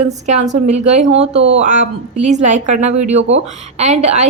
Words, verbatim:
के आंसर मिल गए हों तो आप प्लीज़ लाइक करना वीडियो को। And I